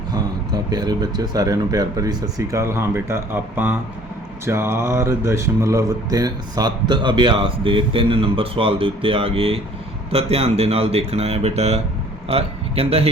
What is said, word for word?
ਹਾਂ ਤਾਂ ਪਿਆਰੇ ਬੱਚੇ ਸਾਰਿਆਂ ਨੂੰ ਪਿਆਰ ਭਰੀ ਸਤਿ ਸ਼੍ਰੀ ਅਕਾਲ। ਹਾਂ ਬੇਟਾ ਆਪਾਂ ਚਾਰ ਦਸ਼ਮਲਵ ਤੇ ਸੱਤ ਅਭਿਆਸ ਦੇ ਤਿੰਨ ਨੰਬਰ ਸਵਾਲ ਦੇ ਉੱਤੇ ਆ ਗਏ ਤਾਂ ਧਿਆਨ ਦੇ ਨਾਲ ਦੇਖਣਾ ਹੈ ਬੇਟਾ। ਆ ਕਹਿੰਦਾ